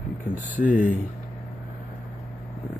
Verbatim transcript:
You can see